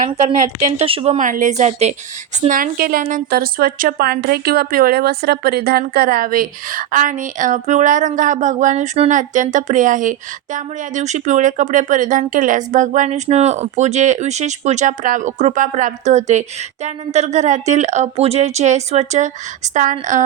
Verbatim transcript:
स्नान करणे अत्यंत शुभ मानले जाते. स्नान केल्यानंतर स्वच्छ पांढरे किंवा पिवळे वस्त्र परिधान करावे आणि पिवळा रंग हा भगवान विष्णूंना अत्यंत प्रिय आहे. त्यामुळे या दिवशी पिवळे कपडे परिधान केल्यास भगवान विष्णू पूजे विशेष पूजा प्रा कृपा प्राप्त होते. त्यानंतर घरातील पूजेचे स्वच्छ स्थान